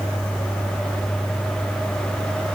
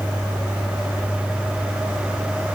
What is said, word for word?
(no speech)